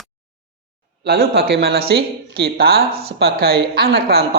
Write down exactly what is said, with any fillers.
Lalu bagaimana sih kita sebagai anak rantau